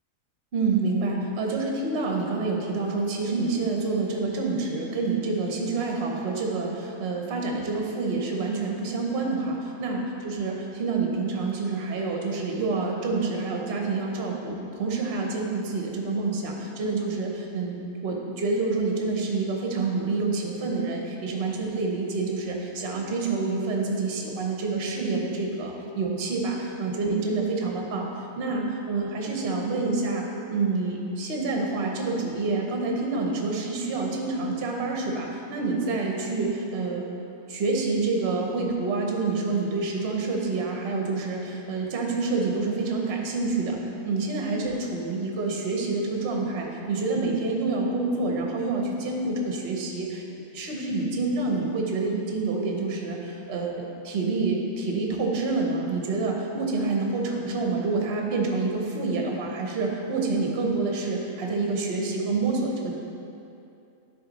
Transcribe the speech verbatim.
嗯，明白。呃，就是听到你刚才有提到说，其实你现在做的这个正职，跟你这个兴趣爱好和这个呃发展的这个副业是完全不相关的哈。那就是听到你平常其实还有就是又要正职，还有家庭要照顾，同时还要兼顾自己的这个梦想，真的就是嗯，我觉得就是说你真的是一个非常努力又勤奋的人，也是完全可以理解，就是想要追求一份自己喜欢的这个事业的这个勇气吧。嗯，觉得你真的非常的棒。那嗯，还是想问一下，嗯，你现在的话，这个主业刚才听到你说是需要经常加班儿是吧？那你在去呃学习这个绘图啊，就是你说你对时装设计啊，还有就是呃家居设计都是非常感兴趣的。你现在还是处于一个学习的这个状态，你觉得每天又要工作，然后又要去兼顾这个学习，是不是已经让你会觉得已经有点就是呃体力体力透支了呢？你觉得目前还能够承受吗？如果它变成一个副业的话，还是目前你更多的是还在一个学习和摸索这个